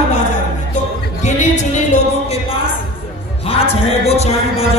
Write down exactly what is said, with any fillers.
बाजार में तो गिने चुने लोगों के पास हाथ है, वो चाय बाजार